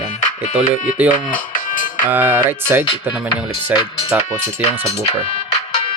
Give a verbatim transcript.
Yan. Ito, ito yung uh, right side, ito naman yung left side, tapos ito yung subwoofer.